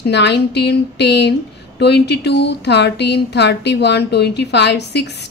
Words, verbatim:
nineteen, ten, twenty-two, thirteen, thirty-one, twenty-five, sixteen.